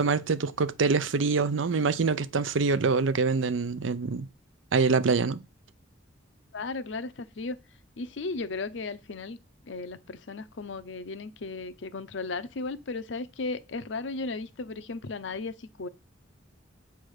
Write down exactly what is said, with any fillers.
tomarte tus cócteles fríos, ¿no? Me imagino que están fríos lo, lo que venden en- ahí en la playa, ¿no? Claro, claro, está frío. Y sí, yo creo que al final eh, las personas como que tienen que, que controlarse igual, pero sabes que es raro, yo no he visto, por ejemplo, a nadie así